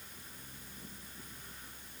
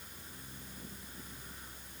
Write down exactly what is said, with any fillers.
(no speech)